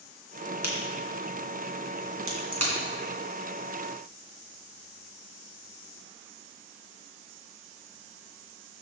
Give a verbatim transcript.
(no speech)